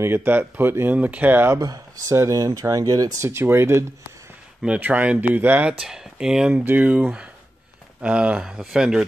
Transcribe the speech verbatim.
I'm going to get that put in the cab, set in, try and get it situated. I'm going to try and do that and do uh, the fender.